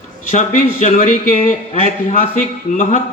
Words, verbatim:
छब्बीस जनवरी के ऐतिहासिक महत्व